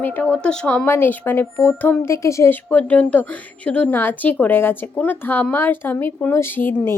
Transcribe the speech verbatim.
এটা ও তো সমানেশ, মানে প্রথম থেকে শেষ পর্যন্ত শুধু নাচই করে গেছে, কোনো থামার থামি কোনো সিন নেই।